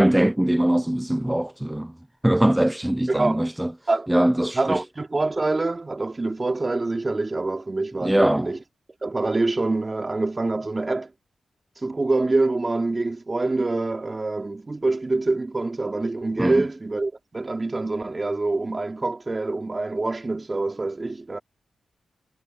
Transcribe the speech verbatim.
Denken, den man auch so ein bisschen braucht, wenn man selbstständig sein genau. möchte. Hat, ja, das hat auch viele Vorteile, hat auch viele Vorteile sicherlich, aber für mich war es ja. nicht. Ich habe parallel schon äh, angefangen habe, so eine App zu programmieren, wo man gegen Freunde ähm, Fußballspiele tippen konnte, aber nicht um Geld, mhm. wie bei den Wettanbietern, sondern eher so um einen Cocktail, um einen Ohrschnipser, was weiß ich.